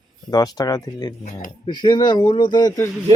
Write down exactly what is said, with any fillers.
দশ টাকা দিলে সে না হলো তো